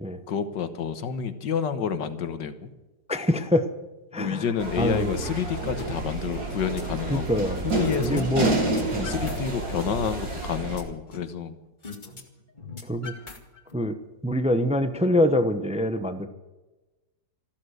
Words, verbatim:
네. 그것보다 더 성능이 뛰어난 거를 만들어내고 그리고 이제는 에이아이가 쓰리디까지 다 만들어 구현이 가능하고 그러니까요. 쓰리디에서 뭐 쓰리디로 변환하는 것도 가능하고 그래서 결국 그 우리가 인간이 편리하자고 이제 에이아이를 만들